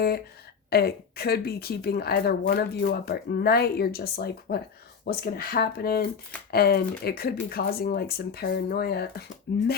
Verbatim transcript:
It could be keeping either one of you up at night. You're just like, what, what's going to happen? And it could be causing like some paranoia.